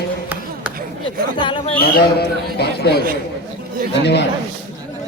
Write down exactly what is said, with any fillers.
धन्यवाद।